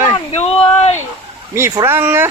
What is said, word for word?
ด้วยมีฝรั่งนะ